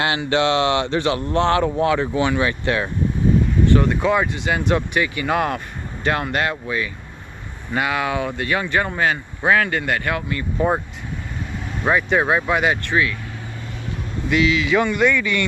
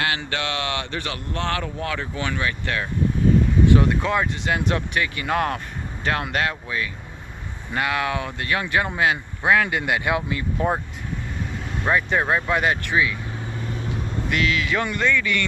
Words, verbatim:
and uh, there's a lot of water going right there. So the car just ends up taking off down that way. Now the young gentleman, Brandon, that helped me parked right there, right by that tree. The young lady